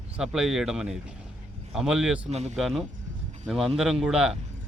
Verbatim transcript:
supply చేయడం అనేది అమలు చేస్తున్నందుకు గాను మేమందరం కూడా